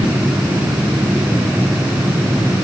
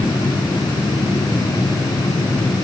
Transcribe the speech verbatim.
(no speech)